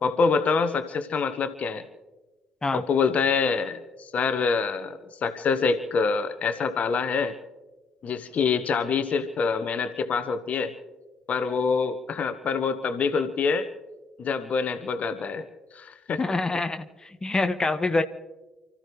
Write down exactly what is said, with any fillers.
पप्पू बताओ सक्सेस का मतलब क्या है। हाँ। पप्पू बोलता है सर, सक्सेस एक अ, ऐसा ताला है जिसकी चाबी सिर्फ अ, मेहनत के पास होती है। पर वो पर वो तब भी खुलती है जब नेटवर्क आता है। यार काफी सही।